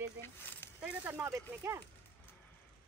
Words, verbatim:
बेच देंगे। तो इधर नौ बेचने क्या